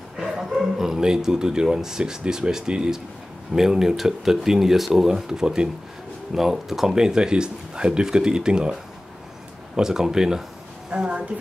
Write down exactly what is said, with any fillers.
Mm, May two two zero one six. This Westie is male neutered, thirteen years old uh, to fourteen. Now the complaint is that he had difficulty eating. Uh, what's the complaint? Uh? Uh,